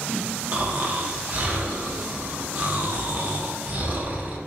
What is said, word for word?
(no speech)